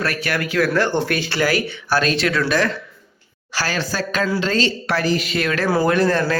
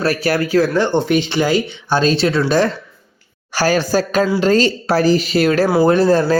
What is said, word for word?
പ്രഖ്യാപിക്കുമെന്ന് ഒഫീഷ്യലായി അറിയിച്ചിട്ടുണ്ട്. Higher secondary പരീക്ഷയുടെ മൂല്യനിർണ്ണയ